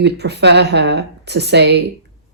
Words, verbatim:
You would prefer her to say,